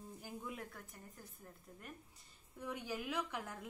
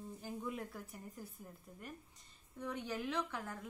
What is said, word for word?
எங்க ஊர்ல இருக்கிற சென்னை சில்க்ஸ்ல எடுத்தது. இது ஒரு yellow கலர்ல